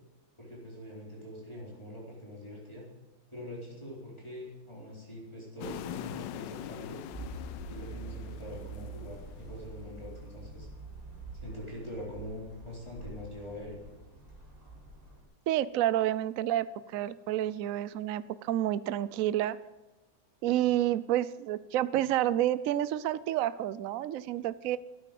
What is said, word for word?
porque pues obviamente todos queríamos como la parte más divertida, pero era chistoso porque aún así pues todos teníamos que disfrutarlo y lo que nos importaba era como jugar y pasar un buen rato, entonces siento que todo era como bastante más llevadero. Sí, claro, obviamente la época del colegio es una época muy tranquila y pues que a pesar de, tiene sus altibajos, ¿no? Yo siento que